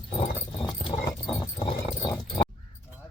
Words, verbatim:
(no speech)